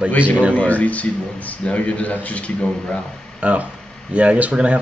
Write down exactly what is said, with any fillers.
Like, Wait, you normally use each seed once. Now you're gonna have to just keep going with route. Oh. Yeah, I guess we're gonna have